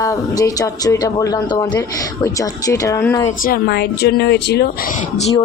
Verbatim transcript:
যেই চচ্চড়িটা বললাম তোমাদের, ওই চচ্চড়িটা রান্না হয়েছে। আর মায়ের জন্য হয়েছিল জিও